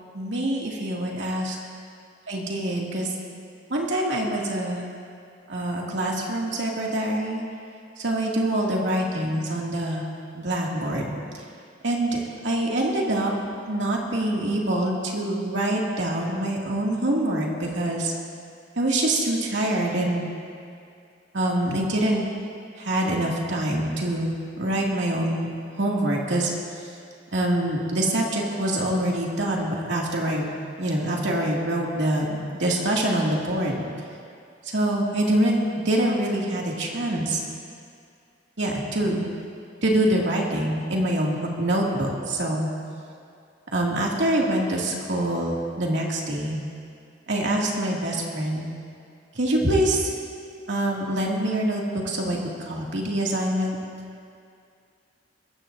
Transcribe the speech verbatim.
Me, if you would ask, I did, because one time I was a, a classroom secretary, so I do all the writings on the blackboard. And I ended up not being able to write down my own homework because I was just too tired and um, I didn't had enough time to write my own homework because um, the subject was already done after I, you know, after I wrote the discussion on the board. So I didn't didn't really had a chance, yeah, to to do the writing in my own no- notebook. So um, after I went to school the next day, I asked my best friend, "Can you please um, lend me your notebook so I could copy the assignment?"